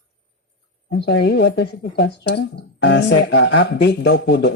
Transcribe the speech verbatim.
I'm sorry, what was the question? Uh, sec, uh, update daw po doon